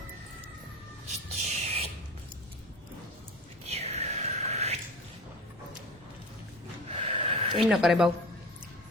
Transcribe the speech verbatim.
એમ ન કરે બહુ